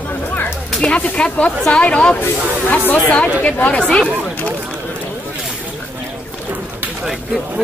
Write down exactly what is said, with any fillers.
You have to cut both sides off. Cut both sides to get water. See? Good.